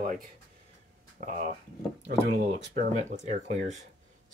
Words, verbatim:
Like uh, I was doing a little experiment with air cleaners.